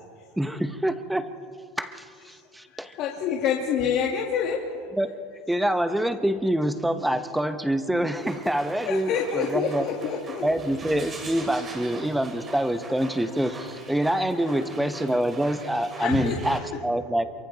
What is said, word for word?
Continue, continue. You're getting it? But, you know, I was even thinking you would stop at country. So I've heard you program up. I heard you say if I'm to if I'm to start with country. So when I ended with question, I was just uh, I mean asked. I was like,